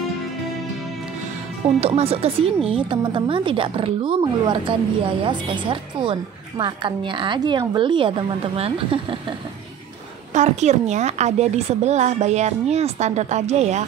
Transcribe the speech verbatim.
Untuk masuk ke sini, teman-teman tidak perlu mengeluarkan biaya sepeser pun. Makannya aja yang beli ya teman-teman. Parkirnya ada di sebelah, bayarnya standar aja ya.